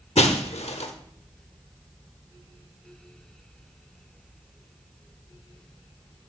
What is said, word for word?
(no speech)